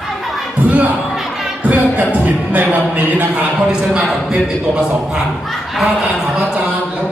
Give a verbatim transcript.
เพื่อเพื่อกฐินในวันนี้นะคะเพราะที่ฉันมากับเต้นติดตัวมาสองพันอาจารย์ถามอาจารย์แล้ว